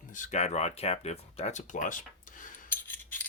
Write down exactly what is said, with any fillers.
This guide rod captive. That's a plus.